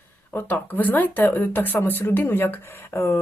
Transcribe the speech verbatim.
Отак. Ви знаєте, так само цю людину, як